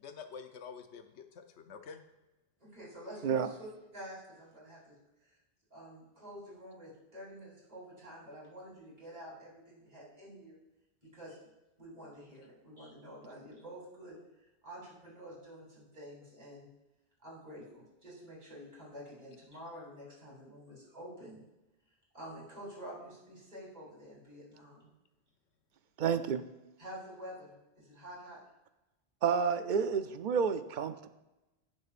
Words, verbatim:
Then that way you can always be able to get in touch with me, okay? Okay, so let's yeah. switch, guys, because I'm going to have to um, close the room at thirty minutes overtime, but I wanted you to get out everything you had in you because we wanted to hear it. We wanted to know about it. You're both good entrepreneurs doing some things, and I'm grateful. Just to make sure you come back again tomorrow, the next time the room is open. Um, and Coach Rob, you should be safe over there in Vietnam. Thank you. How's the weather? Is it hot, hot? Uh, it is really comfortable.